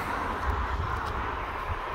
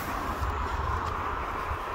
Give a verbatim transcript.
(no speech)